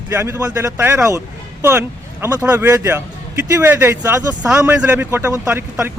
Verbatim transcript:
आम्ही तुम्हाला द्यायला तयार आहोत, पण आम्हाला थोडा वेळ द्या. किती वेळ द्यायचा? आज सहा महिने झाले आम्ही कोर्टामधून तारीख तारीख